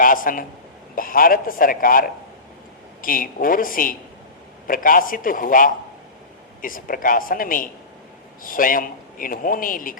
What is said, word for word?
शासन भारत सरकार की ओर से प्रकाशित हुआ। इस प्रकाशन में स्वयं इन्होंने लिखा